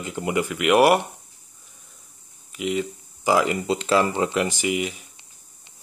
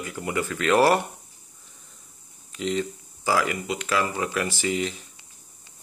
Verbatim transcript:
Ke mode V V O, kita inputkan frekuensi